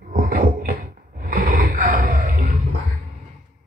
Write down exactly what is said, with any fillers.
(no speech)